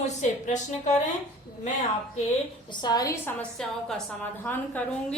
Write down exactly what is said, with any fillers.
मुझसे प्रश्न करें, मैं आपके सारी समस्याओं का समाधान करूंगी।